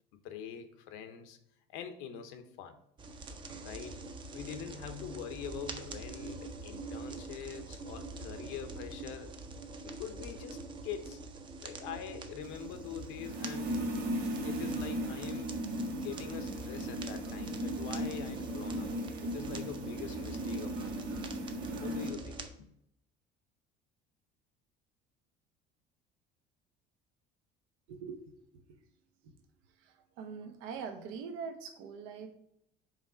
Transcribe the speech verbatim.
break, friends, and innocent fun, right? We didn't have to worry about rent, internships, or career pressure. We could be just kids. Like, I remember those days, and it is like I am getting a stress at that time. That why I am grown up. It is like a biggest mistake of my life. What do you think? Um, I agree that school life